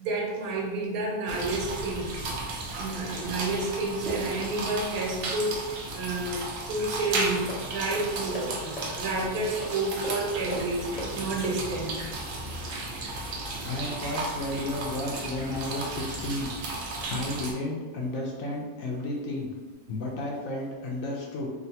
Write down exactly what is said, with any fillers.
That might be the nicest thing. N- Nicest things that anyone has to uh, to say me. Right, writer spoke for clarity, not distance. My first radio was when I was sixteen. I didn't understand everything, but I felt understood.